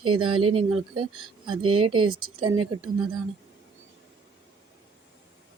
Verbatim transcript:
ചെയ്താൽ നിങ്ങൾക്ക് അതേ ടേസ്റ്റിൽ തന്നെ കിട്ടുന്നതാണ്.